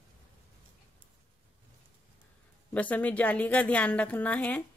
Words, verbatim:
बस हमें जाली का ध्यान रखना है